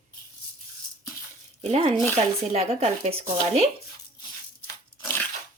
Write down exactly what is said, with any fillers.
ఇలా అన్నీ కలిసేలాగా కలిపేసుకోవాలి.